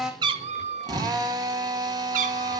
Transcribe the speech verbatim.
(no speech)